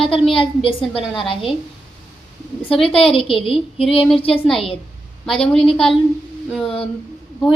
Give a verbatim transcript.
तर मी आज बेसन बनवणार आहे. सगळी तयारी केली. हिरव्या मिरच्याच नाही आहेत. माझ्या मुलीने काल पोहे